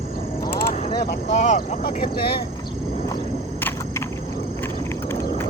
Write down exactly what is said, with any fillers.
아 그래 맞다 깜빡했네.